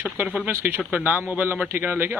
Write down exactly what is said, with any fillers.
Screenshot করে ফেলবেন। Screenshot করে নাম, মোবাইল নাম্বার, ঠিকানা লিখে